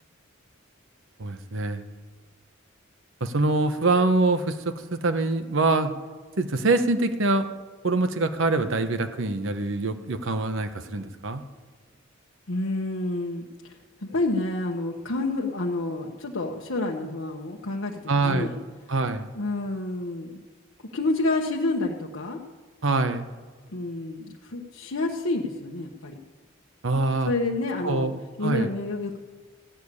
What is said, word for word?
そうですね。ま、その不安を払拭するためには、ちょっと精神的な心持ちが変わればだいぶ楽になるよ予感は何かするんですか？うーん、やっぱりね、あの、かんあの、ちょっと将来の不安を考えた時はい、に、はい、うーん、こう気持ちが沈んだりとか、はい。うん、ふしやすいんですよね、やっぱり。それああ、でね、あの、こうはい。夢を